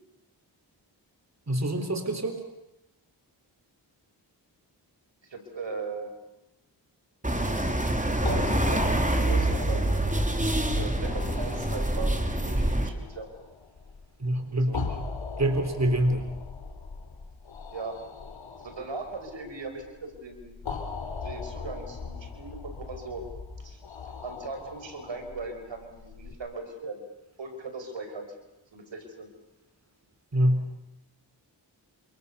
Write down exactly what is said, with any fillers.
Hast du sonst was gezockt? Ich habe äh, Ja, Black, Black Ops Legende. Ja, so danach hatte ich irgendwie, habe ich nicht mehr so den, den Zugang zum Spiel bekommen, also am Tag fünf Stunden reingreifen kann, die nicht langweilig werden. Und Counter-Strike halt, so mit sechzehn. Ja.